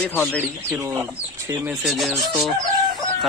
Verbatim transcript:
already फिर वो छः मैसेजेस तो